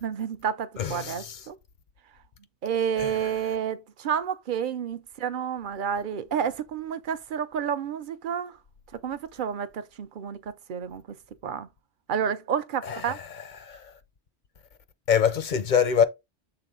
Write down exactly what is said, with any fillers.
ventata tipo adesso. E diciamo che iniziano magari... Eh, se comunicassero con la musica, cioè come facciamo a metterci in comunicazione con questi qua? Allora, o il caffè? Eh, ma tu sei già arrivato